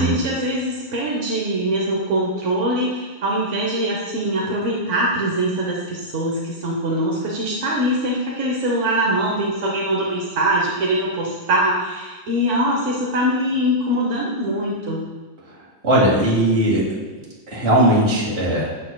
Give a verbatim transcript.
A gente às vezes perde mesmo o controle, ao invés de, assim, aproveitar a presença das pessoas que estão conosco, a gente tá ali sempre com aquele celular na mão, vendo se alguém mandou mensagem, querendo postar, e nossa, isso tá me incomodando muito. Olha, e realmente, eh